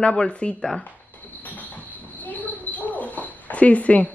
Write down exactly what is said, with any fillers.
Una bolsita. Sí, sí.